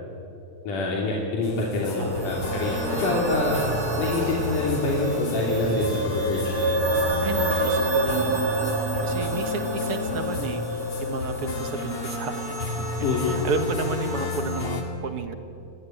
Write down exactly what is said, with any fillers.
Na yun nga, lumipat ka ng, ah, career. Ikaw, ah, naisip mo na rin ba yun o dahil lang din sa pag-research mo? Ay, naisip ko din. Kasi may sen may sense naman, eh, yung mga pinag-usapan ko sa akin. Mhm. Alam ko naman yung mga kulang ng mga pamilya.